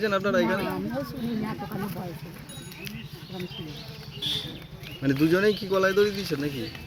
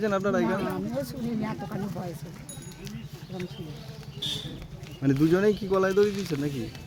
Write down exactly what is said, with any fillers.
মানে দুজনেই কি গলায় দড়ি দিয়েছেন নাকি?